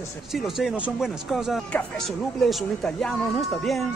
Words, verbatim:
Sí, lo sé, no son buenas cosas. Café soluble, es un italiano, no está bien.